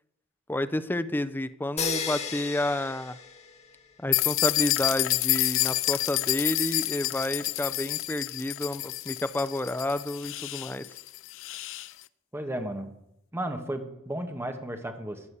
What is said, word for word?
Pode ter certeza que quando bater a, a responsabilidade de, nas costas dele, ele vai ficar bem perdido, meio apavorado e tudo mais. Pois é, mano. Mano, foi bom demais conversar com você.